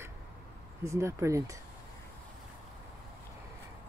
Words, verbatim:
Isn't that brilliant?